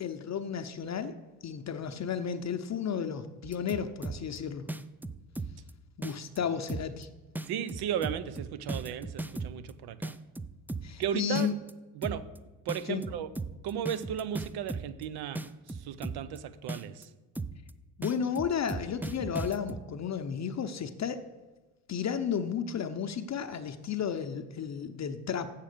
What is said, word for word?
el rock nacional internacionalmente. Él fue uno de los pioneros, por así decirlo. Gustavo Cerati. Sí, sí, obviamente se ha escuchado de él, se escucha mucho por acá. Que ahorita, y... bueno, por ejemplo, ¿cómo ves tú la música de Argentina, sus cantantes actuales? Bueno, ahora, el otro día lo hablábamos con uno de mis hijos, se está tirando mucho la música al estilo del, el, del trap.